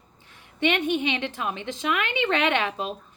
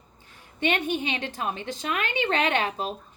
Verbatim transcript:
Then he handed Tommy the shiny red apple.